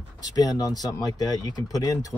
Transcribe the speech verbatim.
spend on something like that. You can put in